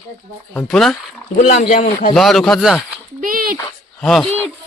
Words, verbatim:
आणि पुन्हा गुलाबजामुन खा, लाडू खात जा, बीट हा.